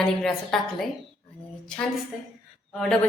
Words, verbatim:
आणि इकडे असं टाकलंय आणि छान दिसतंय. डबल